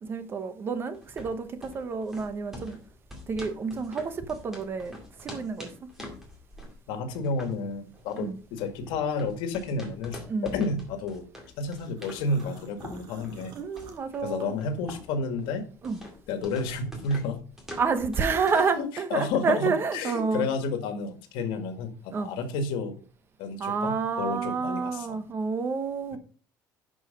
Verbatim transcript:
재밌더라고. 너는? 혹시 너도 기타 솔로나 아니면 좀 되게 엄청 하고 싶었던 노래 치고 있는 거 있어? 나 같은 경우는 나도 이제 기타를 어떻게 시작했냐면은 음. 나도 기타 치는 사람들이 멋있는 거야, 노래 부르면서 하는 게. 음, 맞아. 그래서 나도 한번 해보고 싶었는데 음. 내가 노래를 잘 못 불러. 아 진짜? 어. 그래가지고 나는 어떻게 했냐면은 나도 어. 아르페지오 연주법 아. 그걸로 좀 많이 갔어. 오.